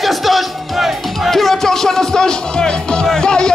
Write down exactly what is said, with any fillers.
Stosh! Tira Junction Stosh! Fire!